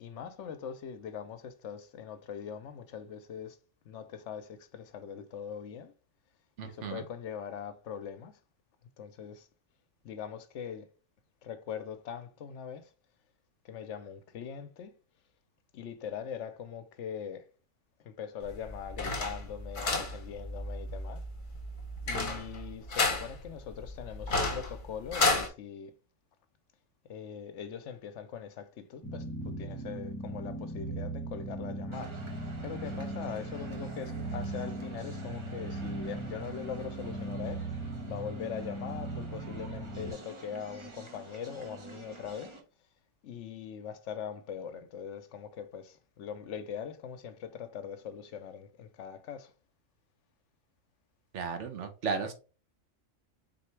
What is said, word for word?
Y más sobre todo si, digamos, estás en otro idioma, muchas veces no te sabes expresar del todo bien y eso puede Ujú. conllevar a problemas. Entonces, digamos que recuerdo tanto una vez que me llamó un cliente y literal era como que empezó la llamada gritándome, ofendiéndome y demás. Y se supone que nosotros tenemos un protocolo y si eh, ellos empiezan con esa actitud, pues tú tienes eh, como la posibilidad de colgar la llamada. Pero ¿qué pasa? Eso lo único que es- hace al final es como que si eh, yo no le logro solucionar a él, va a volver a llamar, muy posiblemente le toque a un compañero o a mí otra vez y va a estar aún peor. Entonces es como que pues lo, lo ideal es como siempre tratar de solucionar en, en cada caso. Claro, ¿no? Claro,